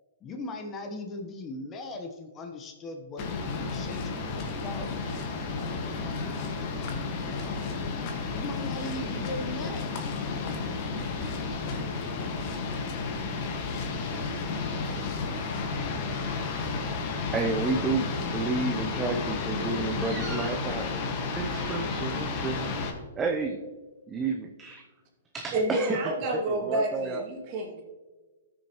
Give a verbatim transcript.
You might not even be mad if you understood what the conversation was about. You might not even get mad. Hey, we do believe in practice and giving the brothers my time. Hey, you hear me? And then I'm gonna go back to you. You can't